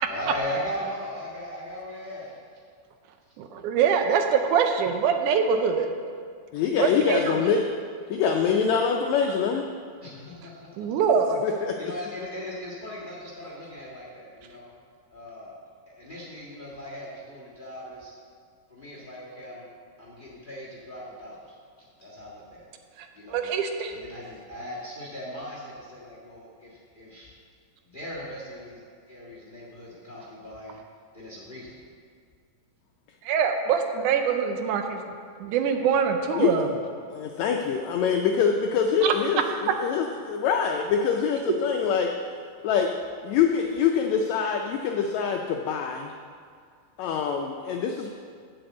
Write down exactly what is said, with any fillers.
Yeah, that's the question. What neighborhood? He got, he got, some, he got a million dollar information, huh? Look. You know, it's, it's funny because I just started looking at it like that, you know. Uh, initially, you know, if I had to go to the job, it's, for me, it's like, okay, I'm, I'm getting paid to drop the dollars. That's how I look at it. You know? Look, he's still. I, I had to switch that mindset and say, like, well, if, if they're investing in these areas, neighborhoods, and constantly buying, then it's a reason. Yeah, what's the neighborhoods, Marcus? Give me one or two of them. Thank you. I mean, because because here's, here's, here's, right. Because here's the thing, like like you can you can decide you can decide to buy, um, and this is